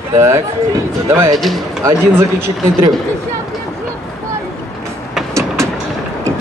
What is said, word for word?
Так, давай один, один заключительный трюк.